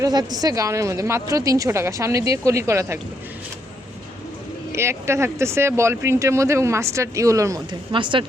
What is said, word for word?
এটা থাকতেছে গাউনের মধ্যে মাত্র তিনশো টাকা, সামনে দিয়ে কলি করা থাকবে। একটা থাকতেছে বল প্রিন্টের মধ্যে এবং মাস্টার্ড ইয়েলোর মধ্যে, মাস্টার্ড